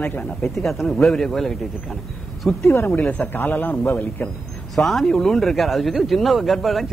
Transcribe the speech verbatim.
நான் பெத்துக்காத்தன இவ்வளவு பெரிய கோயிலை கட்டி வச்சிருக்காங்க. சுத்தி வர முடியல சார், காலெல்லாம் ரொம்ப வலிக்கிறது. சுவாமி உள்ளூன்னு இருக்காரு, அதை சுத்தி சின்ன கர்ப்பம்